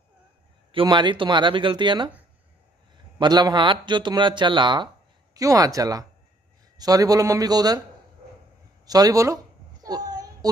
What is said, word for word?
क्यों मारी? तुम्हारा भी गलती है ना। मतलब हाथ जो तुम्हारा चला, क्यों हाथ चला? सॉरी बोलो मम्मी को उधर, सॉरी बोलो।